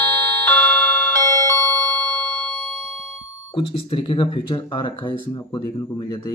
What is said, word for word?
कुछ इस तरीके का फीचर आ रखा है, इसमें आपको देखने को मिल जाता है।